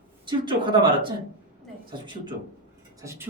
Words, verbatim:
칠 쪽 하다 말았지? 네. 사십칠 쪽. 사십칠